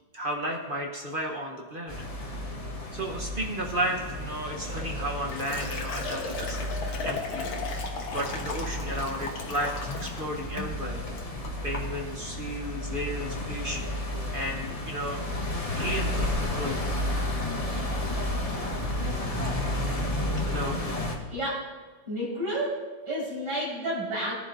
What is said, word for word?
how life might survive on the planet. So speaking of life, you know, it's funny how on land, you know, Antarctica is empty, but in the ocean around it, life is exploding everywhere. Penguins, seals, whales, fish, and you know, alien people, you know, Yeah, Nekril is like the back